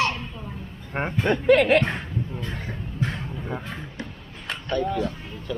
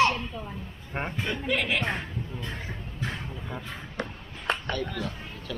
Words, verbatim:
เย็นก่อนฮะครับไส้เผือก